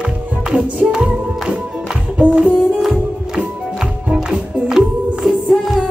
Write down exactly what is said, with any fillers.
겹쳐 오르는